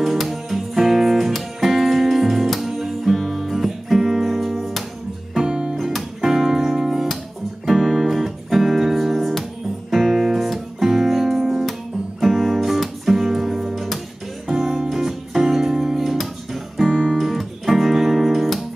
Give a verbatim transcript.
(no speech)